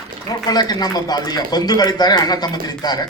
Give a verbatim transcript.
ನೋಡ್ಕೊಳ್ಳೋಕೆ ನಮ್ಮ ಬಂಧುಗಳಿದ್ದಾರೆ, ಅಣ್ಣ ತಮ್ಮಂದಿರಿದ್ದಾರೆ.